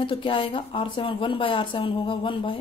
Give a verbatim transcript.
तो क्या आएगा, are seven one by are seven होगा, वन बाय